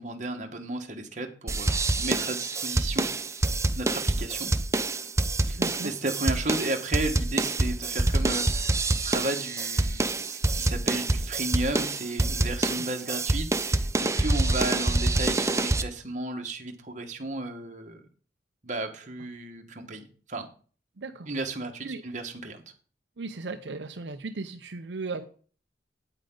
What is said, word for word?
demander un abonnement au Salle d'Escalade pour euh, mettre à disposition notre application. Et c'était la première chose. Et après, l'idée c'était de faire comme euh, travail du qui s'appelle du premium, c'est une version de base gratuite. Et plus on va dans le détail sur les classements, le suivi de progression, euh, bah plus, plus on paye. Enfin, D'accord. une version gratuite, Oui, une version payante. oui, c'est ça. Tu as la version gratuite et si tu veux